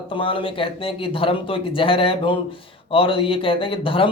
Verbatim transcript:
वर्तमान में कहते हैं कि धर्म तो एक जहर है, और ये कहते हैं कि धर्म